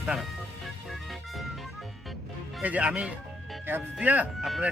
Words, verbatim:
দাঁড়ান, এই যে আমি অ্যাপস দিয়া আপনারা